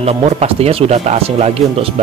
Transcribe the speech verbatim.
nomor pastinya sudah tak asing lagi untuk